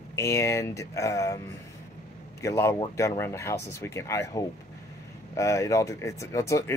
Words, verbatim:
and um, get a lot of work done around the house this weekend, I hope. Uh, it all it's it's, a,